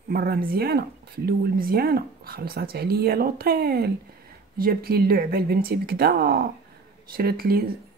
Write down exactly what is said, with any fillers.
مره مزيانه في الاول مزيانه، خلصات عليا لوطيل، جابت لي اللعبه لبنتي بكدا، شرات لي